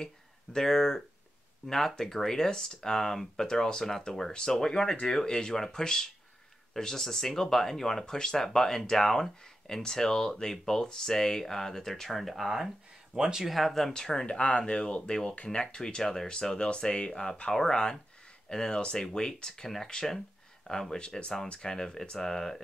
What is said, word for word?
they're not the greatest, um, but they're also not the worst. So what you want to do is you want to push, there's just a single button, you want to push that button down until they both say uh, that they're turned on. Once you have them turned on, they will, they will connect to each other. So they'll say uh, power on, and then they'll say wait connection, um, which it sounds kind of, it's a,